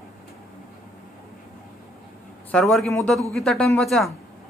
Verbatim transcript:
Server की मुद्दत को कितना टाइम बचा?